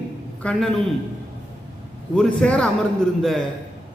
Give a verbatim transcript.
கண்ணனும் ஒரு சேர அமர்ந்திருந்த